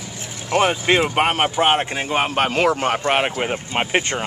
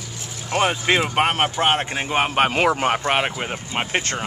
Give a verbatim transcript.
I want to be able to buy my product and then go out and buy more of my product with a, my picture on